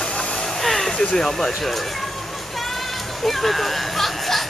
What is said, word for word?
Excuse me, how much? Uh,